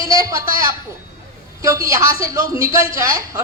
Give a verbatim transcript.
पता है आपको, क्योंकि यहाँ से लोग निकल जाए और